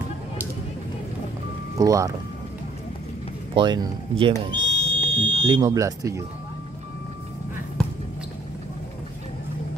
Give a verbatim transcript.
keluar poin J M S lima belas tujuh.